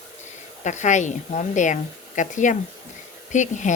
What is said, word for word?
ตะไคร้หอมแดงกระเทียมพริกแห้ง